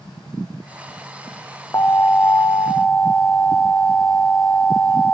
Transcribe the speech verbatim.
(no speech)